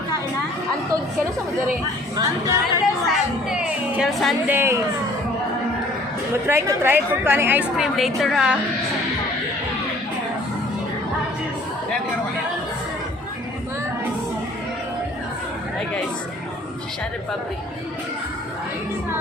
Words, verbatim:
Kain na? Antod, kailan sa mo dere? Until Sunday. Till Sunday. Mo try ko try ko kaning ice cream later ha. Hi guys, Share Republic.